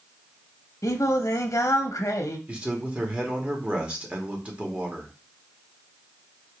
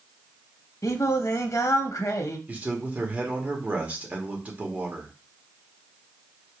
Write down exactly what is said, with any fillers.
People think I'm crazy. She stood with her head on her breast and looked at the water.